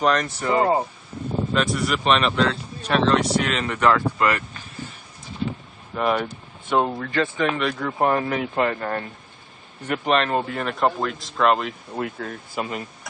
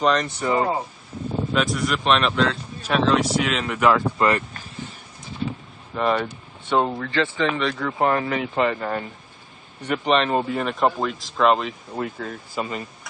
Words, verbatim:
zip line, so that's a zip line up there. Can't really see it in the dark, but uh, so we're just doing the Groupon mini putt, and zip line will be in a couple weeks, probably a week or something.